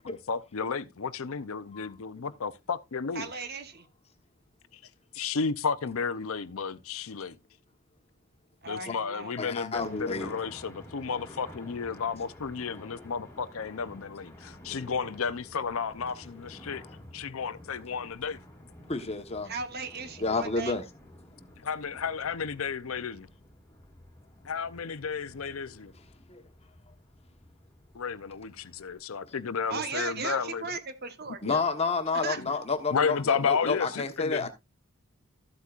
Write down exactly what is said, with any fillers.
What the fuck? You're late. What you mean? You, you, you, what the fuck you mean? How late is she? She fucking barely late, but she late. This right. We've been in, been, been in a relationship for two motherfucking years, almost three years, and this motherfucker ain't never been late. She going to get me filling out nauseous and shit. She going to take one today. Appreciate y'all. How late is she? Yeah, have a good day. How many, how, how many days late is you? How many days late is you? Raven, a week, she said. So I kicked her down oh, the stairs. Yeah, yeah, she pregnant for sure. No, no, no, no, no, no, no. Raven talking about, oh, yeah, I can't say that.